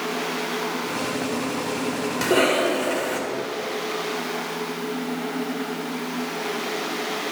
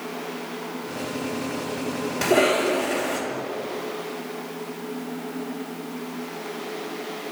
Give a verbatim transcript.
(no speech)